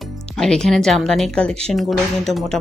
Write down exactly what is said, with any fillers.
আর এখানে জামদানির কালেকশনগুলো কিন্তু মোটামুটি